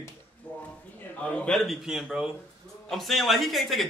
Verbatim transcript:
Oh, you better be peeing, bro. I'm saying, like, he can't take a